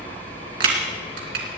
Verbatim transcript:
(no speech)